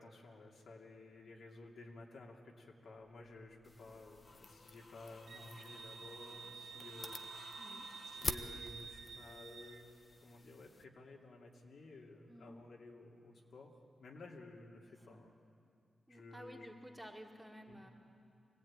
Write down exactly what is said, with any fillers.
Attention, ça, les, les réseaux dès le matin alors que tu sais pas. Moi je, je peux pas, euh, si j'ai pas mangé d'abord, si, euh, si euh, je me suis pas euh, comment dire, ouais, préparé dans la matinée euh, mm. avant d'aller au, au sport. Même là je ne le fais pas. Je... Ah oui, du coup tu arrives quand même à...